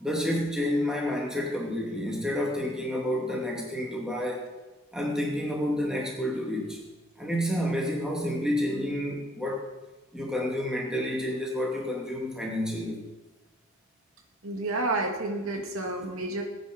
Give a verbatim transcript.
The shift changed my mindset completely. Instead of thinking about the next thing to buy, I'm thinking about the next goal to reach. And it's amazing how simply changing what you consume mentally changes what you consume financially. Yeah, I think it's a major